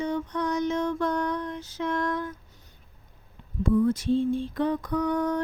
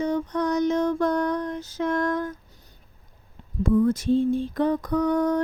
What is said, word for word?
ভালোবাসা বুঝিনি কখন।